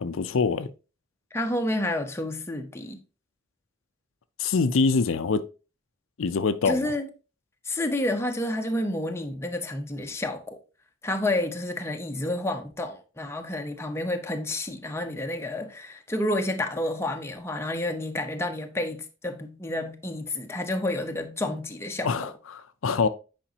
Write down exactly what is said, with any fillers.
很不错哎。它后面还有出四 D，四 D 是怎样？会椅子会动吗？就是四 D 的话，就是它就会模拟那个场景的效果，它会就是可能椅子会晃动，然后可能你旁边会喷气，然后你的那个就如果一些打斗的画面的话，然后你你感觉到你的被子的你的椅子，它就会有这个撞击的效果。哦，